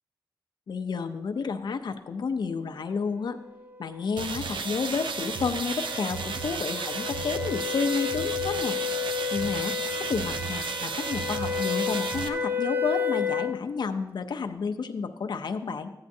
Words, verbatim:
Bây giờ mình mới biết là hóa thạch cũng có nhiều loại luôn á. Mà nghe hóa thạch dấu vết thủy phân hay bích cào cũng thú vị, không có kém gì xi hay trứng hết nè. Nhưng mà á, có trường hợp nào mà các nhà khoa học dựa vào một cái hóa thạch dấu vết mà giải mã nhầm về cái hành vi của sinh vật cổ đại không bạn?